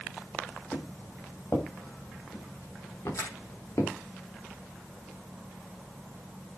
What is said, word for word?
(no speech)